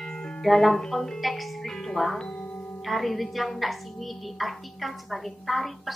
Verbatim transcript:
Dalam konteks ritual, tari Rejang Nak Siwi diartikan sebagai tari